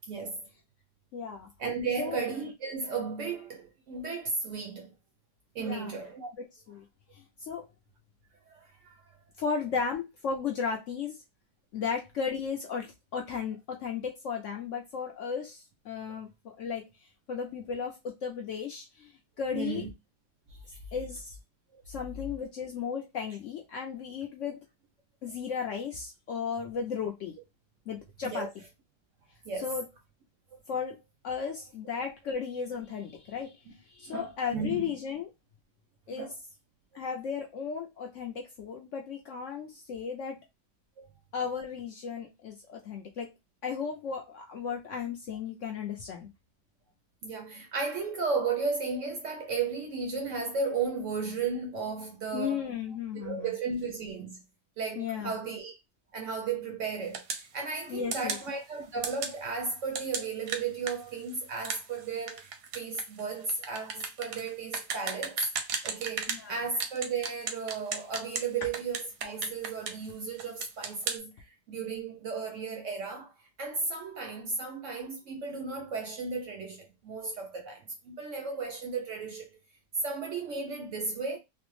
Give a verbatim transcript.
Yes. Yeah. And their So, curry is a bit bit sweet in yeah, nature. a bit sweet. So, for them, for Gujaratis, that curry is authentic, authentic for them. But for us, uh, for, like for the people of Uttar Pradesh, Hmm. curry is something which is more tangy, and we eat with zira rice or with roti, with chapati. Yes. Yes. So for us, that curry is authentic, right? So every Hmm. region is have their own authentic food, but we can't say that our region is authentic. Like, I hope what, what I am saying you can understand. Yeah, I think uh, what you're saying is that every region has their own version of the, Hmm, hmm, you hmm, know, hmm. different cuisines, like Yeah. how they eat and how they prepare it. And I think Yes, that yes. might have developed as per the availability of things, as per their taste buds, as per their taste palettes, okay, Yeah. as per their uh, availability of spices or the usage of spices during the earlier era. And sometimes sometimes people do not question the tradition. Most of the times people never question the tradition. Somebody made it this way,